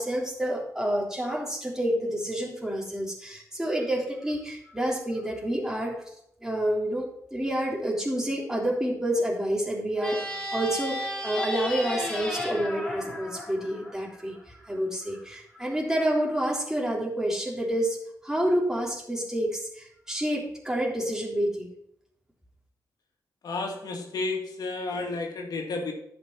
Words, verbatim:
ourselves the uh, chance to take the decision for ourselves. So it definitely does mean that we are uh, you know we are uh, choosing other people's advice, and we are also uh, allowing ourselves to avoid responsibility in that way, I would say. And with that, I want to ask you another question, that is, how do past mistakes shaped current decision making? Past mistakes uh, are like a database